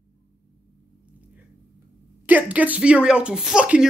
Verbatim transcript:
Get, gets Villarreal to fucking